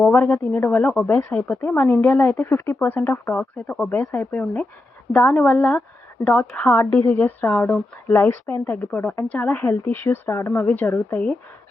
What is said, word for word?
ఓవర్గా తినడం వల్ల ఒబేస్ అయిపోతే, మన ఇండియాలో అయితే ఫిఫ్టీ పర్సెంట్ ఆఫ్ డాగ్స్ అయితే ఒబేస్ అయిపోయి ఉన్నాయి. దానివల్ల డాగ్ హార్ట్ డిసీజెస్ రావడం, లైఫ్ స్పాన్ తగ్గిపోవడం అండ్ చాలా హెల్త్ ఇష్యూస్ రావడం అవి జరుగుతాయి.